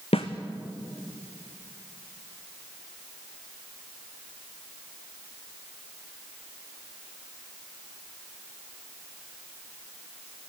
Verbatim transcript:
(no speech)